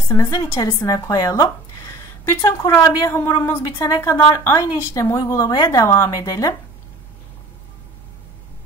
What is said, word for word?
tepsimizin içerisine koyalım. Bütün kurabiye hamurumuz bitene kadar aynı işlemi uygulamaya devam edelim.